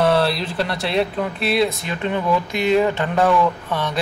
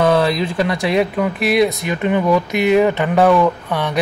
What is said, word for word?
use करना चाहिए, क्योंकि सी ओ टू में बहुत ही ठंडा